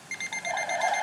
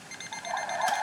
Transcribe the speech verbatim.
(no speech)